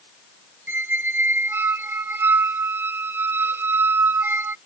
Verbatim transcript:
(no speech)